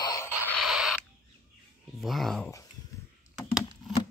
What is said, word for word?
Wow.